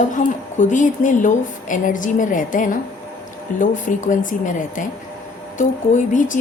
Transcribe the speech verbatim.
जब हम खुद ही इतने लो एनर्जी में रहते हैं ना, लो फ्रीक्वेंसी में रहते हैं, तो कोई भी चीज़